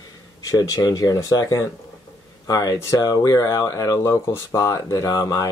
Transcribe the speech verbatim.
Should change here in a second. Alright, so we are out at a local spot that um, I